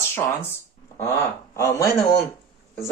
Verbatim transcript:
шанс. А, а у мене он